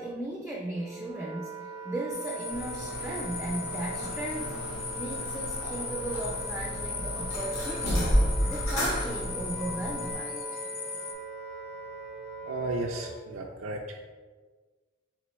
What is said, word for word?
Immediate reassurance builds the inner strength, and that strength makes us capable of handling the opportunity without being overwhelmed by it. Uh, yes, you are correct.